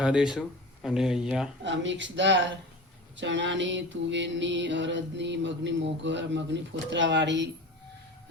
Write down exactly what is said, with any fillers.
આ દઈશું અને અહીંયા આ મિક્સ દાળ ચણાની, તુવેરની, અડદની, મગની મોગર, મગની ફોતરાવાળી